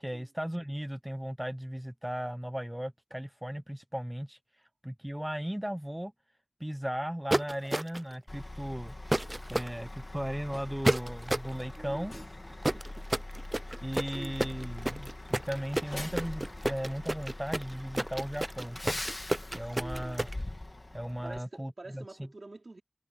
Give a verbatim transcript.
que é Estados Unidos, eu tenho vontade de visitar Nova York, Califórnia principalmente, porque eu ainda vou pisar lá na arena, na cripto, é, cripto arena lá do, do Leicão. E, e também tenho muita, é, muita vontade de visitar o Japão, que é uma, é uma parece, cultura, parece uma assim, cultura muito rica.